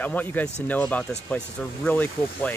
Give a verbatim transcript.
I want you guys to know about this place. It's a really cool place.